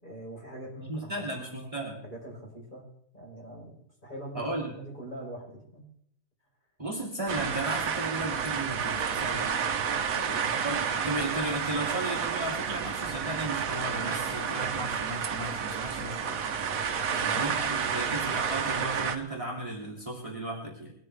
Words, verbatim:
آه، وفي حاجات مش ممكن أحط. مستاهله مش مستاهله. الحاجات الخفيفة يعني أنا مستحيل أطبخ هقول الأكلة دي لك. كلها لوحدي. بص سهله، انت انا عارف انت بتعمل كتير سهله. انت انت لو انت لو فاضي اليومين دول على فكره المحشي صدقني مش حوار، بس تلاقي محشي محشي محشي محشي محشي. لو انت ليك في الاكلات اللي هو ان انت اللي عامل السفره دي لوحدك يعني.